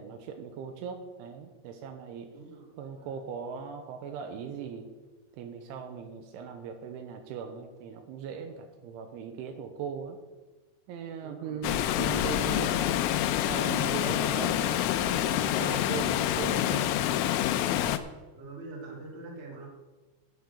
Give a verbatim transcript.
nói chuyện với cô trước đấy, để xem là ý, cô có có cái gợi ý gì thì mình sau mình sẽ làm việc với bên nhà trường ấy, thì nó cũng dễ cả phù hợp với ý kiến của cô ấy. Thế, um... rồi bây giờ cảm thấy tôi đang kèm không?